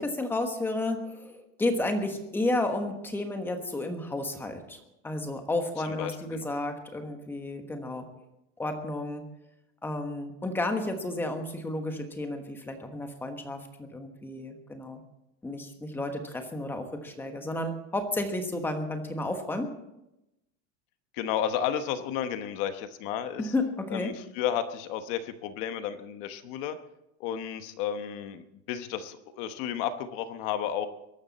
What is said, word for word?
Bisschen raushöre, geht es eigentlich eher um Themen jetzt so im Haushalt. Also, Zum Aufräumen hast du Beispiel. gesagt, irgendwie genau, Ordnung, ähm, und gar nicht jetzt so sehr um psychologische Themen wie vielleicht auch in der Freundschaft mit irgendwie genau, nicht nicht Leute treffen oder auch Rückschläge, sondern hauptsächlich so beim beim Thema Aufräumen? Genau, also alles, was unangenehm, sage ich jetzt mal, ist. Ähm, Okay. früher hatte ich auch sehr viel Probleme damit in der Schule und, ähm, bis ich das, äh, Studium abgebrochen habe, auch